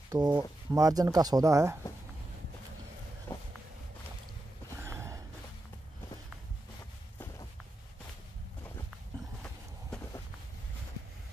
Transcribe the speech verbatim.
तो मार्जिन का सौदा है।